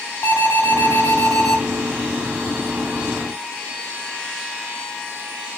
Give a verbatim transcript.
(no speech)